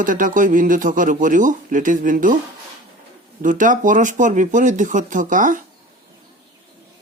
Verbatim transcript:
এটা কই বিন্দু থকাৰ উপৰিও লেটিস বিন্দু দুটা পৰস্পৰ বিপৰীত দিশত থকা